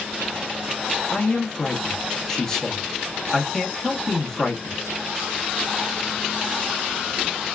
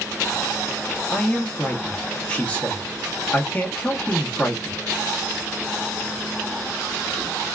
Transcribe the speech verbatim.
I am frightened, she said. I can't help being frightened.